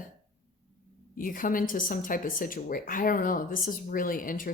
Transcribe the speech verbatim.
you come into some type of situation. I don't know. This is really interesting.